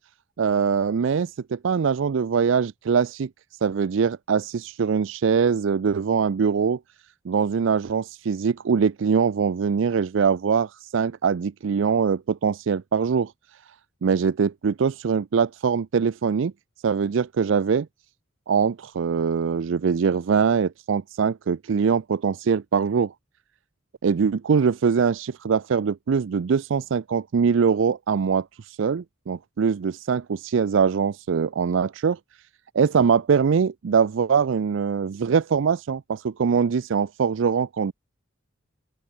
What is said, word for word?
Euh, mais c'était pas un agent de voyage classique. Ça veut dire assis sur une chaise euh, devant un bureau dans une agence physique où les clients vont venir et je vais avoir cinq à dix clients euh, potentiels par jour. Mais j'étais plutôt sur une plateforme téléphonique. Ça veut dire que j'avais entre, euh, je vais dire, vingt et trente-cinq clients potentiels par jour. Et du coup, je faisais un chiffre d'affaires de plus de deux cent cinquante mille euros à moi tout seul, donc plus de cinq ou six agences euh, en nature. Et ça m'a permis d'avoir une euh, vraie formation, parce que comme on dit, c'est en forgeron qu'on